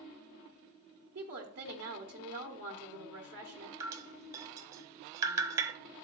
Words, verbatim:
People are thinning out, and we all want a little refreshment.